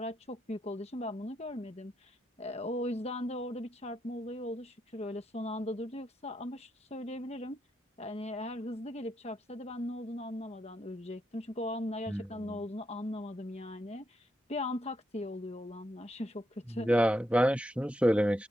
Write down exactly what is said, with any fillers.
araç çok büyük olduğu için ben bunu görmedim. E, o yüzden de orada bir çarpma olayı oldu, şükür öyle son anda durdu, yoksa ama şunu söyleyebilirim. Yani eğer hızlı gelip çarpsaydı ben ne olduğunu anlamadan ölecektim. Çünkü o an gerçekten ne Hmm. olduğunu anlamadım yani. Bir an tak diye oluyor olanlar. Çok kötü. Ya ben şunu söylemek